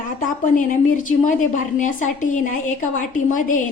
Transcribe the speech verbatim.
आता आपण आहे ना मिरची मध्ये भरण्यासाठी ना एका वाटीमध्ये